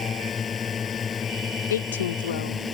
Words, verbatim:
eighteenth row.